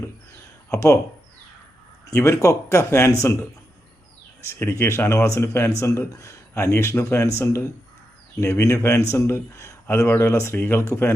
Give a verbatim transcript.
അപ്പോൾ ഇവർക്കൊക്കെ ഫാൻസ് ഉണ്ട്. ശരിക്കും ഷാനവാസിന് ഫാൻസ് ഉണ്ട്, അനീഷിന് ഫാൻസ് ഉണ്ട്, നെവിന് ഫാൻസ് ഉണ്ട്, അതുപോലെയുള്ള സ്ത്രീകൾക്ക് ഫാൻസ്